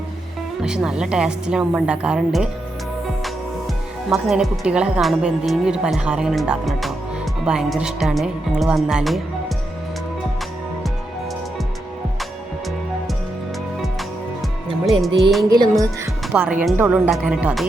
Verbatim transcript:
പക്ഷെ നല്ല ടേസ്റ്റിലാണ് ഉമ്മ ഉണ്ടാക്കാറുണ്ട്. നമുക്ക് ഇങ്ങനെ കുട്ടികളൊക്കെ കാണുമ്പോൾ എന്തെങ്കിലും ഒരു പലഹാരം ഇങ്ങനെ ഉണ്ടാക്കണം കേട്ടോ. ഭയങ്കര ഇഷ്ടമാണ് ഞങ്ങൾ വന്നാൽ. നമ്മൾ എന്തെങ്കിലും ഒന്ന് പറയണ്ടുള്ളൂ ഉണ്ടാക്കാൻ കേട്ടോ. അതേ